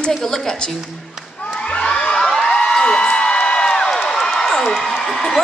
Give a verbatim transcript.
Take a look at you. Oh, yes. Oh.